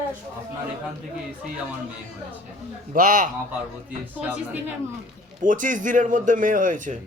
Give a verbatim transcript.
আপনার এখান থেকে এসেই আমার মেয়ে হয়েছে। বাহ, মা পার্বতী পঁচিশ দিনের মধ্যে পঁচিশ দিনের মধ্যে মেয়ে হয়েছে।